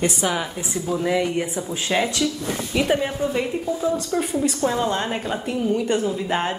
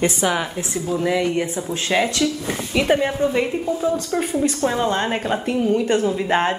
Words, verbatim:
essa, esse boné e essa pochete. E também aproveita e compra outros perfumes com ela lá, né? Que ela tem muitas novidades.